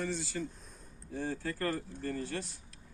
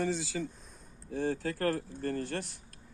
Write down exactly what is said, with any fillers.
için e, tekrar deneyeceğiz.